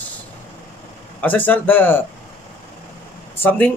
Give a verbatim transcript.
I said, sir, the something